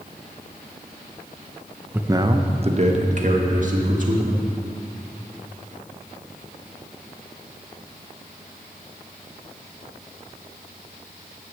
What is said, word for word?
But now the dead had carried their secrets with them.